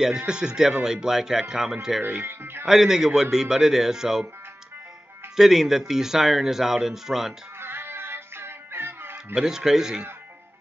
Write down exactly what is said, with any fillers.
Yeah, this is definitely Black Hat commentary. I didn't think it would be, but it is, so fitting that the siren is out in front. But it's crazy.